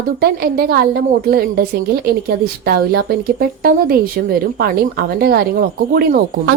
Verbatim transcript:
അതുട്ടൻ എൻ്റെ കാലിൻ്റെ മോട്ടിൽ ഉണ്ടെങ്കിൽ എനിക്കത് ഇഷ്ടാവില്ല. അപ്പൊ എനിക്ക് പെട്ടെന്ന് ദേഷ്യം വരും. പണിയും അവന്റെ കാര്യങ്ങളൊക്കെ കൂടി നോക്കും.